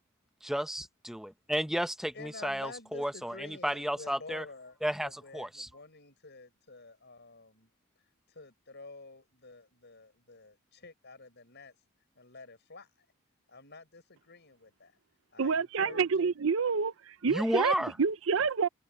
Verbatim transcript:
Just do it. And yes, take and Misael's course or anybody else out there Laura, that has a course. Wanting to to um to throw the the the chick out of the nest and let it fly. I'm not disagreeing with that. Well, technically, you you, you should, are. You should want